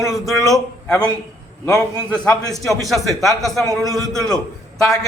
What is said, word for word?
অনুরোধ রইল এবং নবাবগঞ্জে সাব রেজিস্ট্রি অফিস আছে তার কাছে আমার অনুরোধ রইল তাকে